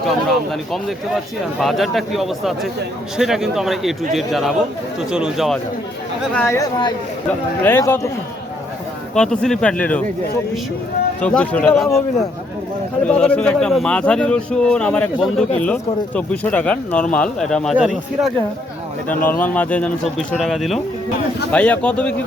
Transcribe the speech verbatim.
আমরা আমদানি কম দেখতে পাচ্ছি, আর বাজারটা কি অবস্থা আছে সেটা কিন্তু আমরা এ টু জেড জানাবো। তো চলুন যাওয়া যাক। এই কত কত সিলি প্যাটলেট? চব্বিশশো টাকা। দর্শক একটা মাঝারি রসুন আমার এক বন্ধু কিনলো চব্বিশশো টাকা নর্মাল, এটা মাঝারি, এটা নর্মাল মাঝারি যেন চব্বিশশো টাকা দিল। ভাইয়া কত বিক্রি